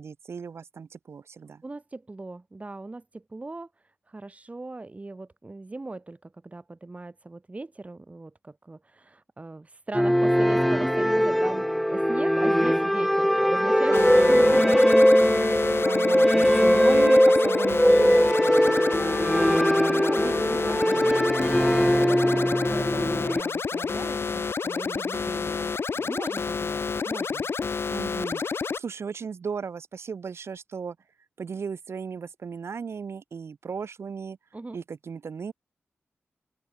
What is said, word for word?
Или у вас там тепло всегда? У нас тепло, да, у нас тепло, хорошо. И вот к зимой только когда подымается вот ветер, вот как, э, в странах постсоветского союза там снег, а здесь ветер, означает, что будет дождь. А зимой особо не подымается ветер. Ну, обычно каждый день, э, поэтому появляется, что можно погулять, можно. Мгм. Слушай, очень здорово. Спасибо большое, что поделилась своими воспоминаниями и прошлыми, Мгм. и какими-то ны